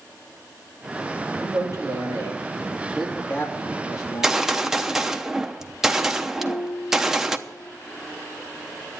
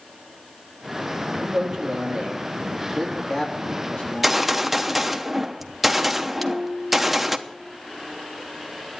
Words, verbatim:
Approach water with the cap as well.